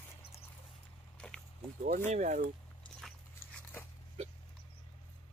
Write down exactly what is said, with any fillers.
तोड़ नहीं यार